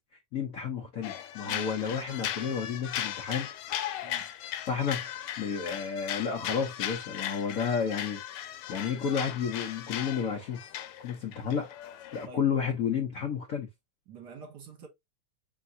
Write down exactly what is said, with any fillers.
ليه امتحان مختلف، ما هو لو إحنا كلنا واخدين نفس الامتحان فإحنا م آآ لأ خلاص يا باشا، ما هو ده يعني يعني إيه كل واحد يبقى كلنا نبقى عايشين في نفس الامتحان، لأ، لأ كل طيب واحد وليه امتحان مختلف. بما إنك وصلت